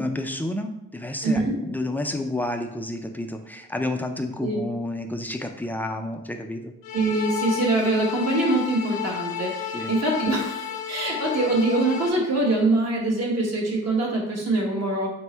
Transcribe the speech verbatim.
Una persona deve essere Mh-mh. dobbiamo essere uguali così, capito? Abbiamo tanto in Sì. comune, così ci capiamo, cioè capito? Sì, sì, sì, la la compagnia è molto importante. E Sì. infatti infatti oddio, una cosa che odio al mare, ad esempio, essere circondata da persone rumoro